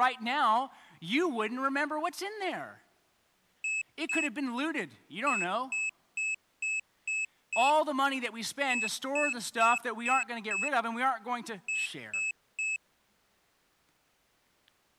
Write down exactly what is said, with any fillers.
right now, you wouldn't remember what's in there. It could have been looted. You don't know. All the money that we spend to store the stuff that we aren't going to get rid of and we aren't going to share.